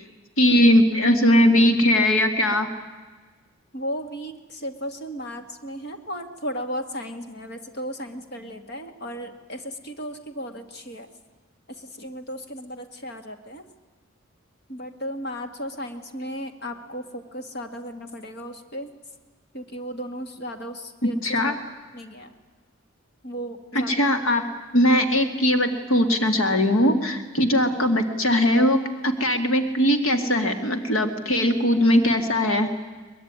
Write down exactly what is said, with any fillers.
कि इसमें वीक है या क्या? वो वीक सिर्फ और सिर्फ मैथ्स में है और थोड़ा बहुत साइंस में है। वैसे तो वो साइंस कर लेता है और एसएसटी तो उसकी बहुत अच्छी है। एसएसटी में तो उसके नंबर अच्छे आ जाते हैं, बट मैथ्स और साइंस में आपको फोकस ज़्यादा करना पड़ेगा उस पर, क्योंकि वो दोनों ज़्यादा उसके अच्छे अच्छा। नहीं है वो। अच्छा, आप मैं एक ये बात पूछना चाह रही हूँ कि जो आपका बच्चा है वो एकेडमिकली कैसा है, मतलब खेल कूद में कैसा है?